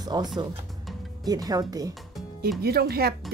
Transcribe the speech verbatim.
Also eat healthy. If you don't have